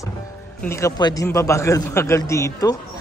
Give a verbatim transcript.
Hindi ka pwedeng babagal-bagal dito.